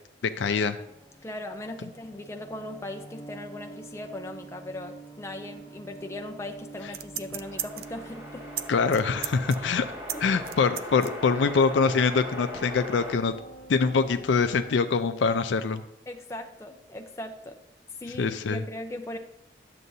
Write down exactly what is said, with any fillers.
de caída. Claro, a menos que estés invirtiendo con un país que esté en alguna crisis económica, pero nadie invertiría en un país que está en una crisis económica justamente. Claro, por, por, por muy poco conocimiento que uno tenga, creo que uno tiene un poquito de sentido común para no hacerlo. Exacto, exacto. Sí, Sí, sí. yo creo que por